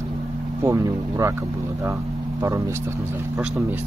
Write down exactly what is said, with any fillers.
помню, у Рака было, да, пару месяцев назад, в прошлом месяце.